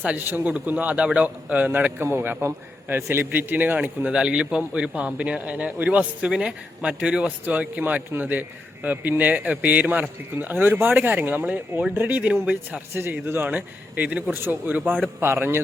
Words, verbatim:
Suggestion കൊടുക്കുന്നു, അതവിടെ നടക്കാൻ പോകുക. അപ്പം സെലിബ്രിറ്റീനെ കാണിക്കുന്നത്, അല്ലെങ്കിൽ ഇപ്പം ഒരു പാമ്പിനെ അതിനെ ഒരു വസ്തുവിനെ മറ്റൊരു വസ്തുവാക്കി മാറ്റുന്നത്, പിന്നെ പേര് മറപ്പിക്കുന്നു, അങ്ങനെ ഒരുപാട് കാര്യങ്ങൾ നമ്മൾ ഓൾറെഡി ഇതിനു മുമ്പ് ചർച്ച ചെയ്തതാണ്. ഇതിനെക്കുറിച്ച് ഒരുപാട് പറഞ്ഞത്